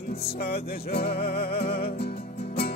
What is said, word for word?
cansada já.